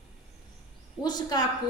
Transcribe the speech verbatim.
उसका